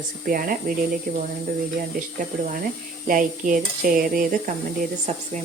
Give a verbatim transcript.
റെസിപ്പിയാണ്. വീഡിയോയിലേക്ക് പോകുന്നതിന് മുമ്പ് വീഡിയോ കണ്ട് ഇഷ്ടപ്പെടുവാണ് ലൈക്ക് ചെയ്ത് ഷെയർ ചെയ്ത് കമൻറ്റ് ചെയ്ത് സബ്സ്ക്രൈബ്